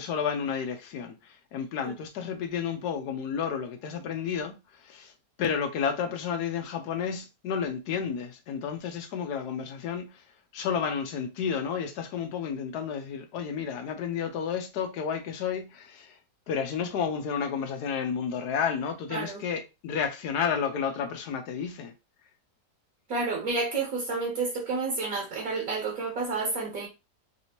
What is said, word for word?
solo va en una dirección. En plan, tú estás repitiendo un poco como un loro lo que te has aprendido, pero lo que la otra persona te dice en japonés no lo entiendes. Entonces es como que la conversación solo va en un sentido, ¿no? Y estás como un poco intentando decir, oye, mira, me he aprendido todo esto, qué guay que soy, pero así no es como funciona una conversación en el mundo real, ¿no? Tú tienes Claro. que reaccionar a lo que la otra persona te dice. Claro, mira que justamente esto que mencionas era algo que me pasaba bastante